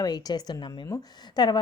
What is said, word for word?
Wait చేస్తున్నాం మేము. తర్వాత